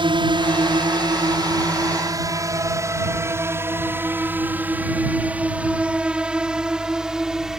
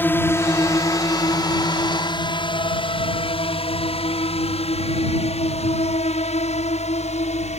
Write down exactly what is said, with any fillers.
(no speech)